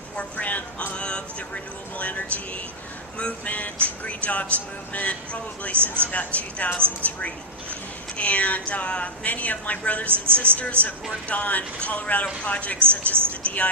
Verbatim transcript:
forefront of the renewable energy movement, green jobs movement, probably since about two thousand three. And uh, many of my brothers and sisters have worked on Colorado projects such as the D I